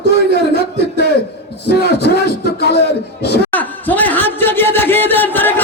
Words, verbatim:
তুইনের নেতৃত্বে শ্রেষ্ঠ কালের সবাই হাত জাগিয়ে দেখিয়ে দেন।